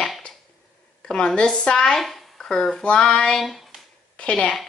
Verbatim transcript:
connect. Come on this side, curve line, connect.